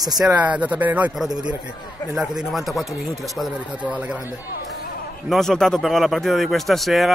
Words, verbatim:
Stasera è andata bene noi, però devo dire che nell'arco dei novantaquattro minuti la squadra ha meritato alla grande. Non soltanto però la partita di questa sera,